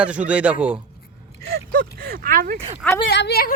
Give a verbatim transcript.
শুধু এই দেখো আমি আমি আমি